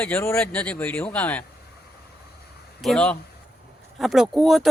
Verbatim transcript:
જરૂર જ નથી પડી. શું કામ હે બોલો? આપણો કૂવો તો